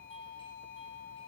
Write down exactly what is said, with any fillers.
(no speech)